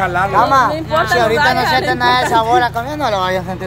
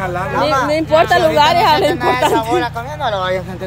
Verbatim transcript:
No importa el lugar. Si ahorita no sacan nada de sabor a comida, no la vayan a